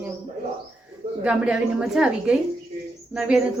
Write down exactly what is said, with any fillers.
ગામડે આવીને મજા આવી ગઈ. નવ્યાને